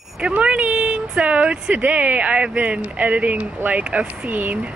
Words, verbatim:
Good morning! So today I've been editing like a fiend.